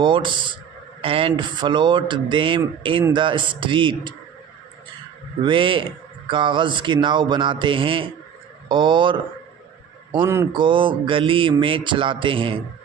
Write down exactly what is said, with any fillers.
boats and float them in the street. वे कागज़ की नाव बनाते हैं और उनको गली में चलाते हैं.